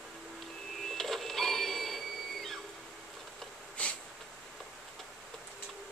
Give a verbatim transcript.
(no speech)